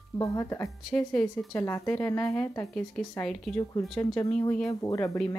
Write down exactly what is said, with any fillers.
बहुत अच्छे से इसे चलाते रहना है ताकि इसकी साइड की जो खुरचन जमी हुई है वो रबड़ी में